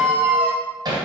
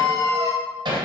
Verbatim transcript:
(no speech)